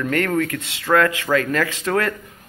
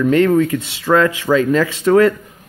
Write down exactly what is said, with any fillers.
Maybe we could stretch right next to it,